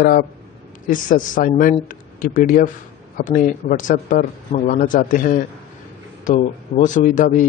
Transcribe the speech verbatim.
अगर आप इस असाइनमेंट की पीडीएफ अपने व्हाट्सएप पर मंगवाना चाहते हैं तो वो सुविधा भी